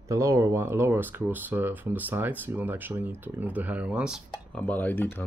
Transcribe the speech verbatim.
The lower one, lower screws uh, from the sides, you don't actually need to remove the higher ones, uh, but I did